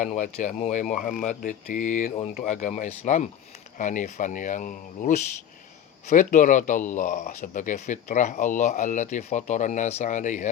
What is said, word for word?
wajahmu wahai Muhammad lidin untuk agama Islam hanifan yang lurus, fitratallah sebagai fitrah Allah allati fataran nasa 'alaiha